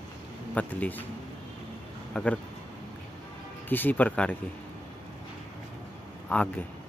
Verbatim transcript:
पतली सी। अगर किसी प्रकार के आगे